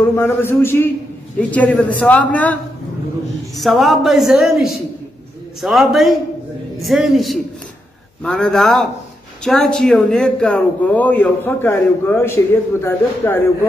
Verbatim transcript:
ورمانه بسوشي يجري بثوابنا ثواب بي زين شي ثواب بي زين شي معنى دا چاچی یو نیک کارو کو یو ښه کار یو کو شریعت مطابق کار یو کو